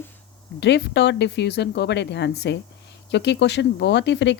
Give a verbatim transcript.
drift और diffusion को बड़े ध्यान से, क्योंकि क्वेश्चन बहुत ही फ्रिक्वेंट